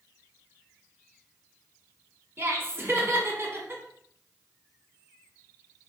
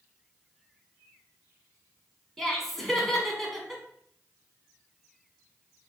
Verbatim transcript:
Yes!